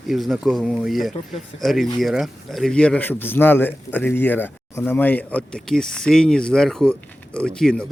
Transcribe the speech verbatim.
І в знакомому є Рив'єра. Рив'єра, щоб знали, Рив'єра. Вона має от такий синій зверху оттінок.